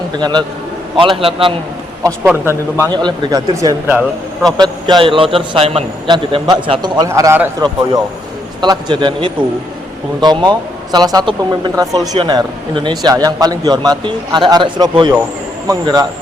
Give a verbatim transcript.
dengan oleh Letnan Osborne dan ditumpangi oleh Brigadir Jenderal Robert Guy Lodger Simon yang ditembak jatuh oleh arek-arek Surabaya. Setelah kejadian itu, Bung Tomo, salah satu pemimpin revolusioner Indonesia yang paling dihormati arek-arek Surabaya, menggerak